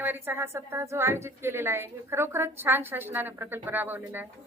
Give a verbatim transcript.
जानेवारीचा हा सप्ताह जो आयोजित केलेला आहे हे खरोखरच छान शासनाने प्रकल्प राबवलेला आहे.